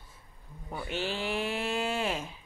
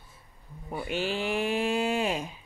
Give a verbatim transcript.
โอเอ